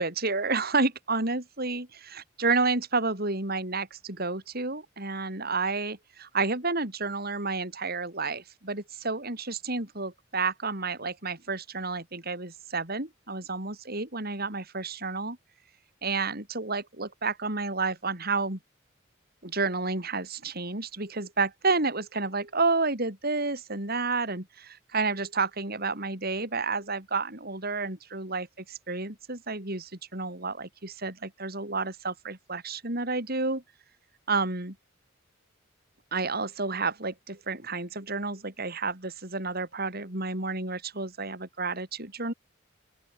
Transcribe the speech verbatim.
Good here. Like, honestly, journaling's probably my next go-to, and I I have been a journaler my entire life, but it's so interesting to look back on my like, my first journal, I think I was seven. I was almost eight when I got my first journal, and to, like, look back on my life on how journaling has changed because back then it was kind of like, "Oh, I did this and that," and kind of just talking about my day, but as I've gotten older and through life experiences, I've used a journal a lot, like you said, like, there's a lot of self-reflection that I do. Um, I also have, like, different kinds of journals, like, I have this is another part of my morning rituals, I have a gratitude journal.